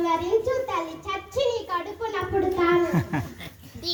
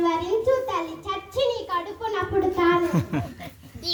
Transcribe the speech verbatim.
వరించు తల్లి చచ్చి నీ కడుపునప్పుడు తాను